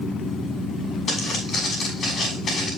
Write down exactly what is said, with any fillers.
(no speech)